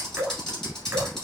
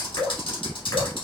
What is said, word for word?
(no speech)